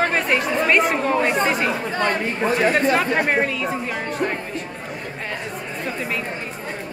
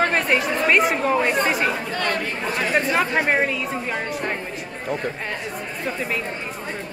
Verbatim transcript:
organisation is based in Galway City that's not primarily using the Irish language. Okay. Uh, as, as the main piece of